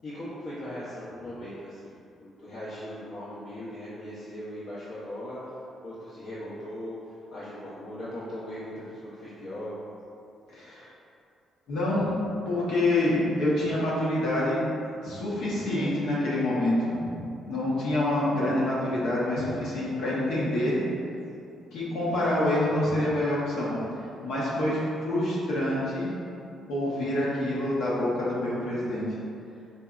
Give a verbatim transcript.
E como que foi tua reação no momento, assim? Tu reagiu de forma humilde, reconheceu e baixou a bola? Ou tu se revoltou, agiu com orgulho, apontou o erro de outra pessoa que fez pior? Não, porque eu tinha maturidade suficiente naquele momento. Não tinha uma grande maturidade, mas suficiente para entender que comparar o erro não seria a melhor opção. Mas foi frustrante ouvir aquilo da boca do meu presidente.